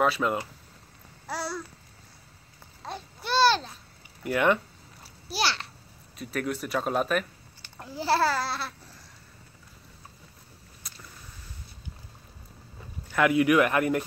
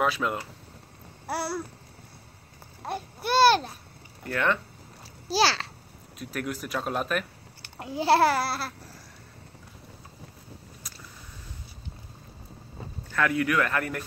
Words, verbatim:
Marshmallow. Um, it's good. Yeah? Yeah. ¿Te gusta chocolate? Yeah. How do you do it? How do you make